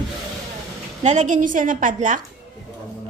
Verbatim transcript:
Lalagyan nyo sila ng padlock?